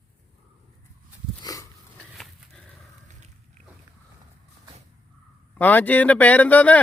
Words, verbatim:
മാച്ചി ഇതിൻ്റെ പേരെന്തോന്ന്?